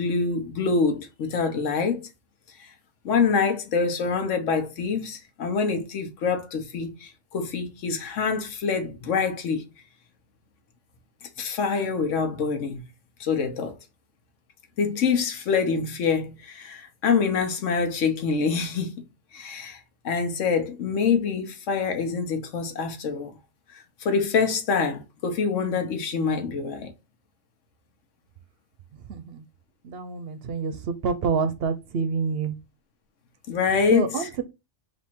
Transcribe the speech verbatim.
glue glowed without light. One night they were surrounded by thieves, and when a thief grabbed Kofi, Kofi, his hand fled brightly, fire without burning. So they thought. The thieves fled in fear. Amina smiled shakingly and said, maybe fire isn't a curse after all. For the first time, Kofi wondered if she might be right. That moment when your superpower starts saving you. Right? So on to